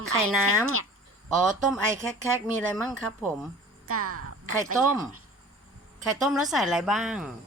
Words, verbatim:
ไข่น้ำอ๋อต้มไอแคกๆมีอะไรมั่งครับผมไข่ต้มไข่ต้มแล้วใส่อะไรบ้าง